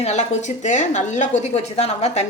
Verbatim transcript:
நல்லா கொதிச்சுட்டு நல்லா கொதிக்க வச்சு தான் நம்ம தண்ணி